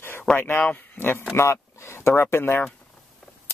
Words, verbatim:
right now. If not, they're up in there.